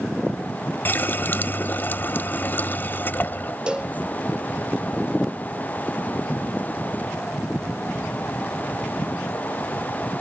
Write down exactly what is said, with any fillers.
(no speech)